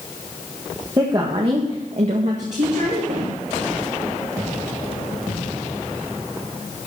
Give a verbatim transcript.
They're gone and don't have to teach or anything.